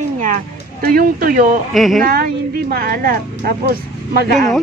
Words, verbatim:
niya, tuyong-tuyo mm-hmm. na hindi maalat. Tapos mag-aam.